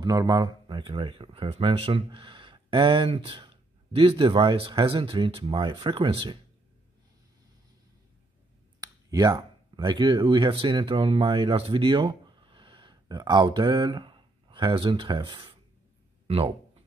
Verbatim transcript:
normal, like, like I have mentioned, and this device hasn't reached my frequency. Yeah, like we have seen it on my last video, Autel hasn't have, no,